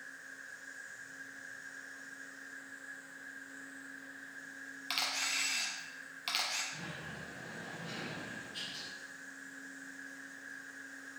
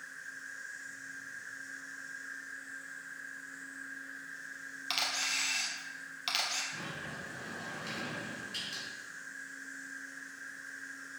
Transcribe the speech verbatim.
(no speech)